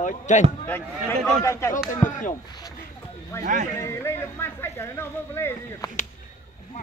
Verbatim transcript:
Chanh. Chanh. Chanh. Chanh. Chanh.